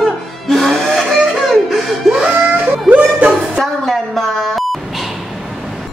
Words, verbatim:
อุ้ยต้องสร้างแลนด์มา